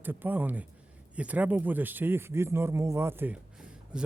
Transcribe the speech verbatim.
пагони, і треба буде ще їх віднормувати.